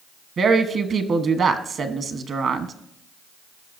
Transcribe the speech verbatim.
"Very few people do that," said Missus Durand.